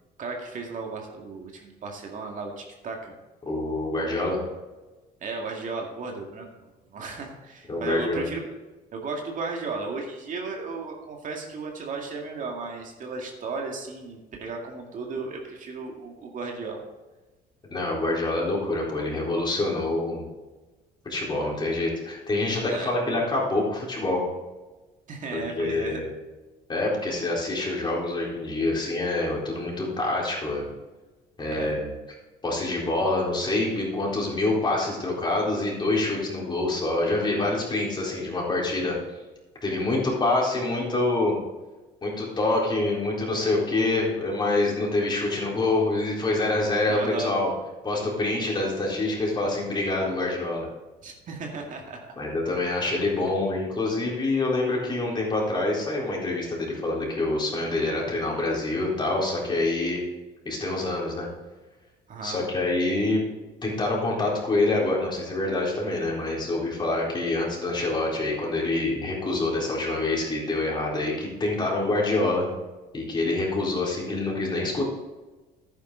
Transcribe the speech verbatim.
O cara que fez lá o, Bar- o time do Barcelona, lá, o Tic-Tac. O Guardiola, É, o Guardiola, porra, deu branco. é o Mas eu Guardiola. prefiro. Eu gosto do Guardiola. Hoje em dia eu, eu confesso que o Ancelotti é melhor, mas pela história, assim, pegar como um todo, eu, eu prefiro o, o Guardiola. Não, o Guardiola é loucura, pô. Ele revolucionou o futebol, não tem jeito. Tem gente até que fala que ele acabou com o futebol. É, pois Porque, é. é, porque você assiste os jogos hoje em dia, assim, é tudo muito tático. É, É, posse de bola, não sei quantos mil passes trocados e dois chutes no gol só. Eu já vi vários prints, assim, de uma partida. Teve muito passe, muito, muito toque, muito não sei o quê, mas não teve chute no gol. E foi zero a zero. Aí o aham. pessoal posta o print das estatísticas e fala assim, obrigado, Guardiola. Mas eu também acho ele bom. Inclusive, eu lembro que um tempo atrás saiu uma entrevista dele falando que o sonho dele era treinar o Brasil e tal, só que aí, isso tem uns anos, né? Só que Aham. aí tentaram contato com ele agora, não sei se é verdade também, né? Mas ouvi falar que antes do Ancelotti aí, quando ele recusou dessa última vez que deu errado aí, que tentaram o Guardiola e que ele recusou assim, que ele não quis nem escutar.